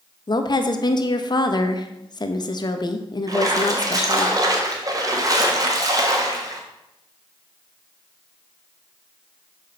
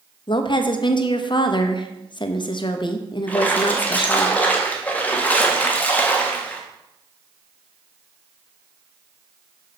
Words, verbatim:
"Lopez has been to your father," said Missus Roby, in a voice not special.